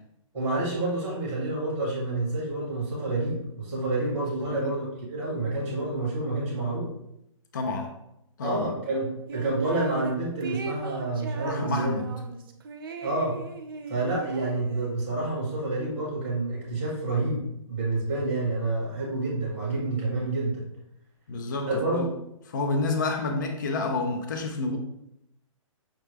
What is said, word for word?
ومعلش برضه صاحبي، خلينا برضه عشان ما ننساش برضه مصطفى غريب. مصطفى غريب برضه طالع برضه كبير قوي، ما كانش برضه مشهور، ما كانش معروف. طبعا اه طبعا. كان ده كان طالع مع البنت اللي اسمها مش عارف رحمة محمد. اسمها. اه فلا يعني ب- بصراحة مصطفى غريب برضه كان اكتشاف رهيب بالنسبة لي، يعني انا احبه جدا وعجبني كمان جدا. بالظبط. آه، برضه. فهو فهو بالنسبة لأحمد مكي لا، هو مكتشف نجوم